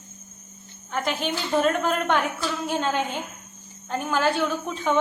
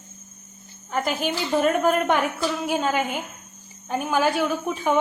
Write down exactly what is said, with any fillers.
आता हे मी भरड भरड बारीक करून घेणार आहे आणि मला जेवढं कूट हवं